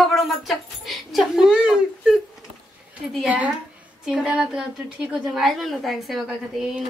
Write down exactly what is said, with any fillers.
बड़ो मत चल चल दिया चिंता मत कर तू ठीक हो जा आज में ना ताकि सेवा कर खातिर